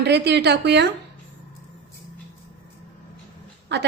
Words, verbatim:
पांढरे तीळ टाकूया. आता